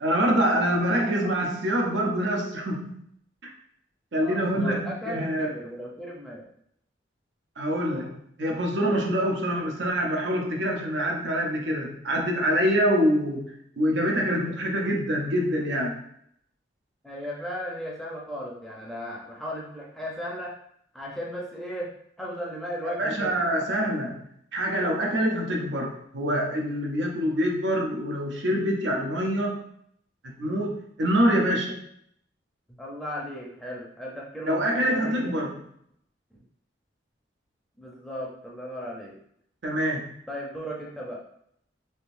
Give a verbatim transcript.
انا برضه انا بركز مع السياق برضه نفسه. خليني اقول لو لك اتقتل آه، ولو شرب مات. اقول لك هي فزوره مشهوره قوي بصراحه، بس انا بحاول افتكرها عشان عدت عليا قبل كده، عدت عليا و... واجابتها كانت مضحكه جدا جدا يعني. هي فعلا هي سهلة خالص، يعني أنا بحاول أجيب لك حاجة سهلة عشان بس إيه حفظا لماء يا الوجه كده. باشا سهله، حاجه لو اكلت هتكبر، هو اللي بياكل وبيكبر، ولو شربت يعني ميه هتموت. النار يا باشا. الله عليك، حلو حلو، تفكير لو اكلت منطقي. هتكبر. بالظبط، الله ينور عليك. تمام. طيب دورك أنت بقى.